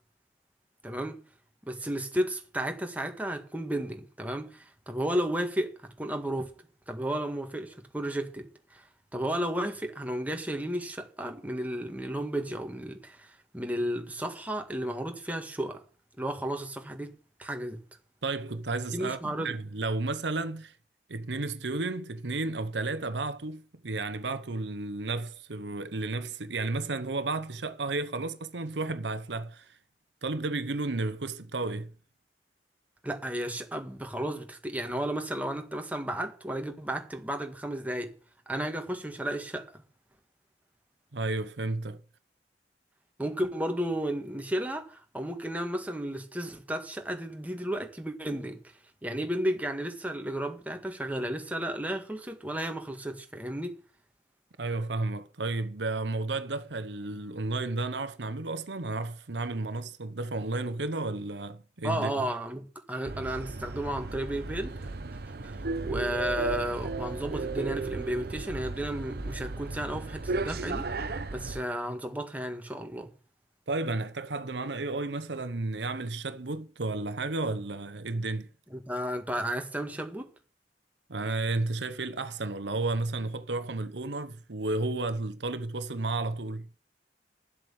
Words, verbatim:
تمام. بس الستيتس بتاعتها ساعتها هتكون بيندنج. تمام. طب هو لو وافق هتكون ابروفد. طب هو لو موافقش هتكون ريجكتد. طب هو لو وافق هنقوم جاي شايلين الشقه من ال... من الهوم بيج او من ال... من الصفحه اللي معروض فيها الشقق، اللي هو خلاص الصفحه دي اتحجزت. طيب كنت عايز دي مش اسالك معروض. حاجة. لو مثلا اتنين ستودنت، اتنين او تلاتة بعتوا، يعني بعتوا لنفس لنفس يعني مثلا هو بعت لشقة هي خلاص اصلا في واحد بعت لها، الطالب ده بيجي له ان الريكوست بتاعه ايه؟ لا هي الشقه ب- خلاص بتخت... يعني هو لو مثلا لو انا انت مثلا بعت وانا جيت بعت بعدك بخمس دقايق، انا هاجي اخش مش هلاقي الشقه. ايوه فهمتك. ممكن برضو نشيلها، او ممكن نعمل مثلا الاستيز بتاعت الشقه دي, دي دلوقتي بيندنج. يعني ايه بيندنج؟ يعني لسه الاجراءات بتاعتها شغاله، لسه لا لا هي خلصت ولا هي ما خلصتش. فاهمني؟ ايوه فاهمك. طيب آه، موضوع الدفع الاونلاين ده نعرف نعمله اصلا؟ هنعرف نعمل منصة دفع اونلاين وكده ولا ايه الدنيا؟ اه اه ممكن انا انا هنستخدمه عن طريق باي بيل و... وهنظبط الدنيا يعني في الامبلمنتيشن. هي الدنيا م- مش هتكون سهله قوي في حته الدفع دي، بس آه، هنظبطها يعني ان شاء الله. طيب هنحتاج حد معانا اي اي مثلا يعمل الشات بوت ولا حاجة ولا ايه الدنيا؟ انت انت عايز تعمل شات بوت؟ آه، انت شايف ايه الاحسن؟ ولا هو مثلا نحط رقم الاونر وهو الطالب يتواصل معاه على طول؟